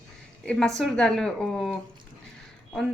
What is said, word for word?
ಈ ಮಸೂರ್ ದಾಲ್ ಒಂದು